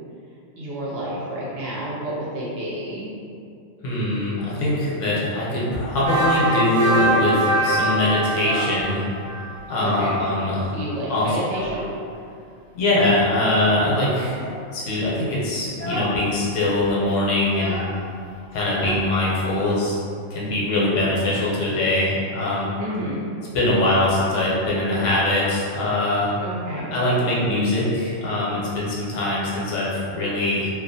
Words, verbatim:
your life right now, what would they be? Hmm, I think that I could probably do with some meditation. Okay. Um, Do you like also meditation? Yeah, uh, I like to I think it's, you know, being still in the morning and kinda being mindful is can be really beneficial to a day. Um, Mhm. it's been a while since I've been in the habit. Uh, Okay. I like to make music. Um, it's been some time since I've really